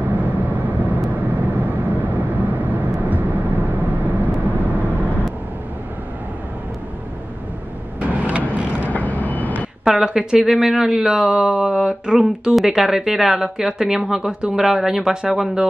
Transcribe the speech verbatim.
Para los que echéis de menos los room tour de carretera a los que os teníamos acostumbrados el año pasado cuando